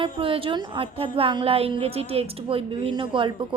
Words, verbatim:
প্রয়োজন, অর্থাৎ বাংলা ইংরেজি টেক্সট বই, বিভিন্ন গল্প